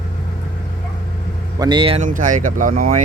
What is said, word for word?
วันนี้ลุงชัยกับเราน้อย